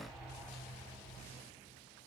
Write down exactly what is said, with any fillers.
(no speech)